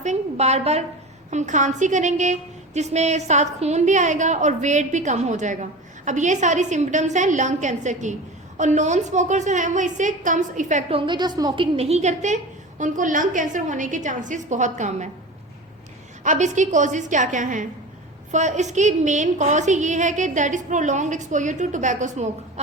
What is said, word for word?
बार बार हम खांसी करेंगे जिसमें साथ खून भी आएगा और वेट भी कम हो जाएगा। अब ये सारी सिम्टम्स हैं लंग कैंसर की। और नॉन स्मोकर्स जो हैं वो इससे कम इफेक्ट होंगे, जो स्मोकिंग नहीं करते उनको लंग कैंसर होने के चांसेस बहुत कम है। अब इसकी कॉजेज क्या क्या हैं? इसकी मेन कॉज ही ये है कि that is prolonged exposure to tobacco smoke.